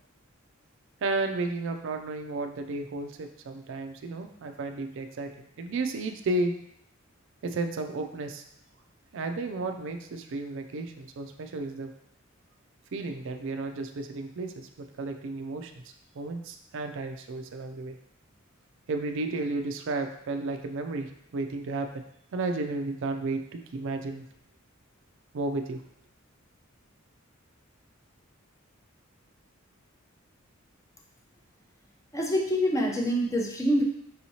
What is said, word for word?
And waking up not knowing what the day holds, it sometimes, you know, I find deeply exciting. It gives each day a sense of openness. I think what makes this dream vacation so special is the feeling that we are not just visiting places but collecting emotions, moments, and tiny stories along the way. Every detail you described felt like a memory waiting to happen, and I genuinely can't wait to keep imagining more with you. As we keep imagining this dream